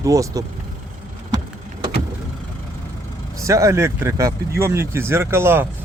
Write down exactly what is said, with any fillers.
доступ. Вся електрика, підйомники, зеркала.